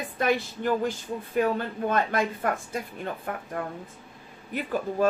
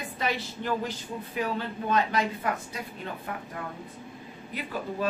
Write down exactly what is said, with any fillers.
Station, your wish fulfillment, right, maybe that's definitely not fat darlings. You've got the world.